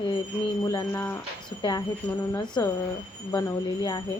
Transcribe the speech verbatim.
मी मुलांना सुट्ट्या आहेत म्हणूनच बनवलेली आहे.